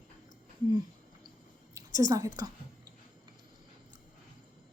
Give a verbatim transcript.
Це знахідка.